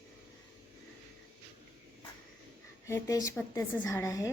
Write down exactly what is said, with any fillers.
हे तेजपत्त्याचं झाड आहे.